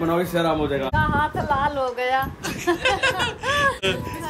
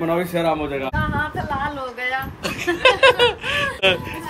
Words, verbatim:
बनाओ इससे आराम हो जाएगा। हाथ लाल हो गया।